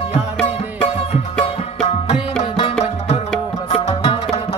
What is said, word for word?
(no speech)